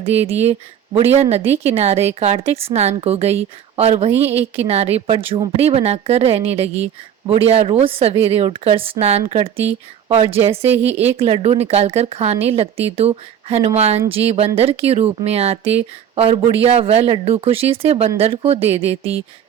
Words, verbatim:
दे दिए। बुढ़िया नदी किनारे कार्तिक स्नान को गई और वहीं एक किनारे पर झोंपड़ी बनाकर रहने लगी। बुढ़िया रोज सवेरे उठकर स्नान करती और जैसे ही एक लड्डू निकालकर खाने लगती तो हनुमान जी बंदर के रूप में आते और बुढ़िया वह लड्डू खुशी से बंदर को दे देती।